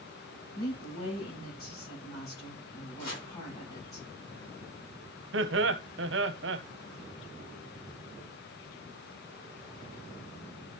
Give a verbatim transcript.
Lead the way, Enix, said the master, and work hard at it.